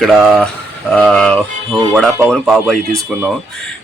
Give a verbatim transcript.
ఇక్కడ వడాపావును పావుబాజీ తీసుకున్నాం.